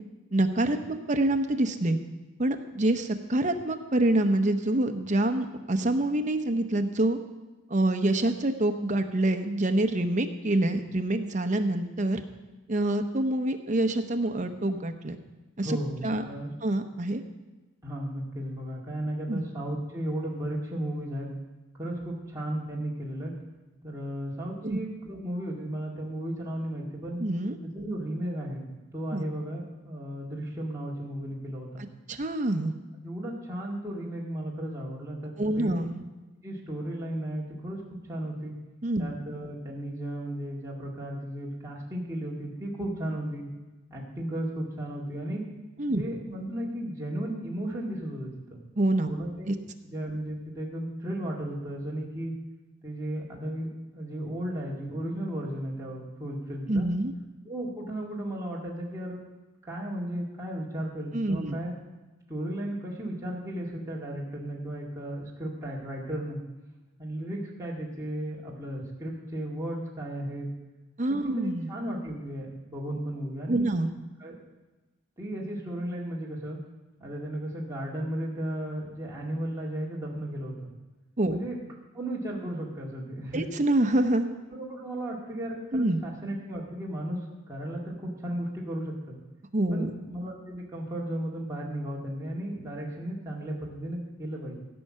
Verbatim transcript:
नकारात्मक परिणाम तर दिसले. पण जे सकारात्मक परिणाम म्हणजे जो ज्या असा मूव्ही नाही सांगितला जो अ, यशाचं टोक गाठलंय, ज्याने रिमेक केलंय, रिमेक झाल्यानंतर अ, तो मूव्ही यशाचा मो अ, टोक गाठलाय. असं हो, हो. कुठला आता हां, आहे? हां, नक्कीच. बघा काय आहे ना, की आता हं, साऊथचे एवढे बरेचसे मूव्हीज आहेत. खरंच खूप छान त्यांनी केलेलं आहे. तर अ, हं, साऊथची एक मूव्ही होती. मला त्या मूव्हीचं नाव नाही माहिती, पण हं, त्याचा जो रिमेक आहे, तो हं. आहे बघा अ, दृश्यम नावाच्या मूव्हीने केला होता. अच्छा. एवढा छान तो रिमेक मला खरंच आवडला. त्यात हो ना. रिमेकची जी स्टोरी लाईन आहे, ती खरंच खूप छान होती. हं, त्यात अ, त्यांनी ज्या म्हणजे ज्या प्रकारची जी कास्टिंग केली होती, ती खूप छान होती. ॲक्टिंग खरंच खूप छान होती आणि हं. जे म्हणतो ना, की एक जेन्युइन इमोशन दिसत होतं तिथं. हो ना. कोणालाही तेच. ज्या म्हणजे तिथं एकदम थ्रिल वाटत होतं. असं नाही, की ते जे आता मी जे ओल्ड आहे, जी ओरिजिनल व्हर्जन आहे त्या फुल हं, फिल्मचा, हं. तो कुठं ना कुठं मला वाटायचं, की यार काय म्हणजे काय विचार केलता किंवा हं. काय स्टोरी लाईन कशी विचार केली असेल त्या डायरेक्टरनं किंवा एक स्क्रिप्ट रायटरनं आणि लिरिक्स काय त्याचे, आपलं स्क्रिप्टचे वर्ड्स काय आहेत. ते कुठेतरी हां. छान वाटली होती बघून पण मूव्ही हो आणि ना. काय ती अशी स्टोरी लाईन म्हणजे कसं, आता त्यानं कसं गार्डनमध्ये त्या जे ॲनिमलला जे आहे ते दफन केलं होतं. हो. म्हणजे कोण विचार करू शकतो असं ते. तेच ना. कुठं-कुठं मला वाटतं, की यार खरंच हं. फॅसिनेटिंग वाटतं, की माणूस करायला तर खूप छान गोष्टी करू शकतात. पण हो. मला वाटतं ते कम्फर्ट झोनमधून बाहेर निघावं त्यांनी आणि डायरेक्शननी चांगल्या पद्धतीने केलं पाहिजे.